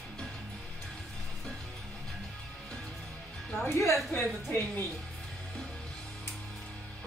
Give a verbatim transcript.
Now you have to entertain me.